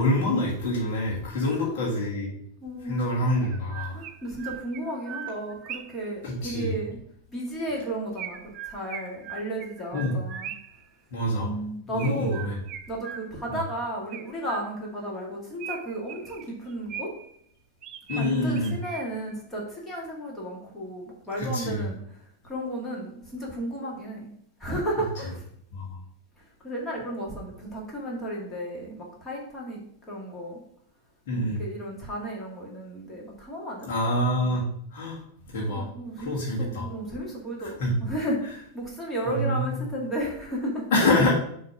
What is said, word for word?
얼마나 예쁘길래 그 정도까지 어. 생각을 하는 건가. 근데 진짜 궁금하긴 하다. 그렇게 그치. 되게 미지의 그런 거잖아. 잘 알려지지 않았잖아. 어. 맞아. 음, 나도 나도 그 바다가 우리 우리가 아는 그 바다 말고 진짜 그 엄청 깊은 곳? 완전 음. 심해에는 진짜 특이한 생물도 많고 말도 안 되는 그런 거는 진짜 궁금하긴 해. 어. 그래서 옛날에 그런 거 봤었는데 다큐멘터리인데 막 타이타닉 그런 거 음. 이렇게 이런 잔해 이런 거 있는데 막 탐험하는. 아 대박. 어, 그런 거 재밌겠다. 어, 재밌어 보이더라고. 목숨이 여러 개라면 했을 텐데.